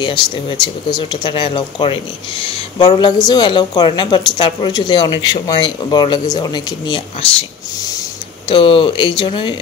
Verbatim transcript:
আসতে হয়েছে বিকজ ওটা তারা অ্যালাউ করেনি। বড় লাগেজেও অ্যালাউ করে না, বাট তারপরে যদি অনেক সময় বড় লাগেজে অনেকে নিয়ে আসে, তো এই জন্যই